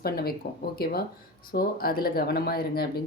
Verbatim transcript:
பண்ண வைக்கும். ஓகேவா? ஸோ அதில் கவனமாக இருங்க அப்படின்னு